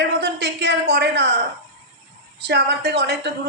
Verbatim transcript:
এর মতন take care করে না, সে আমার থেকে অনেকটা দূর।